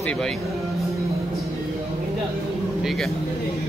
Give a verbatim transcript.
भाई ठीक है।